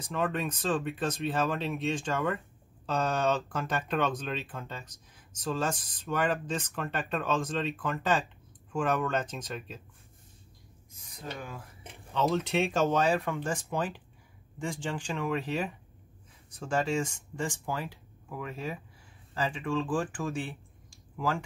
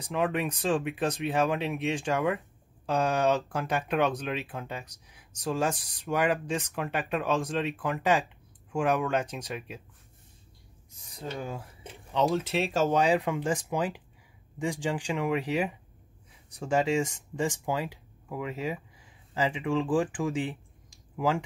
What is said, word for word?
It's not doing so because we haven't engaged our uh, contactor auxiliary contacts. So let's wire up this contactor auxiliary contact for our latching circuit. So I will take a wire from this point, this junction over here, so that is this point over here, and it will go to the one